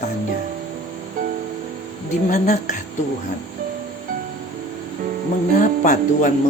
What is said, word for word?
Tanya, di manakah Tuhan? Mengapa Tuhan